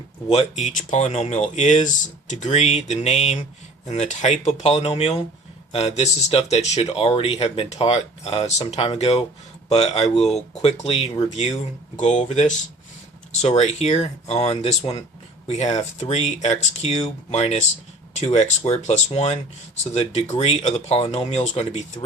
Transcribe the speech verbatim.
what each polynomial is, degree, the name, and the type of polynomial. Uh, this is stuff that should already have been taught uh, some time ago, but I will quickly review, go over this. So right here on this one, we have three x cubed minus two x squared plus one. So the degree of the polynomial is going to be three.